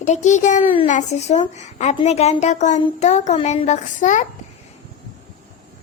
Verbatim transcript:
এটা কি গান নাচিছো? আপনি গানটা কন্ত কমেন্ট বক্সত